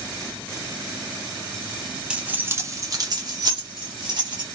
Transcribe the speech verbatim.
(no speech)